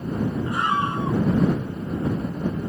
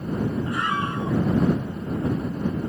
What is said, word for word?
(no speech)